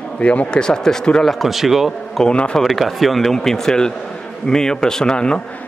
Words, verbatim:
Digamos que esas texturas las consigo con una fabricación de un pincel mío personal, ¿no?